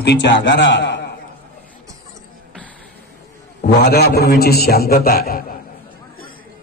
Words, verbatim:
तिच्या आगारात वादळापूर्वीची शांतता आहे.